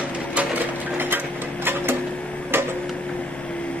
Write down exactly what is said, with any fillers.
(no speech)